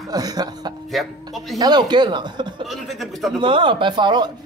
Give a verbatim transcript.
Ela é o quê, não? Eu não tô entendendo o que você tá do... Não, pai farol...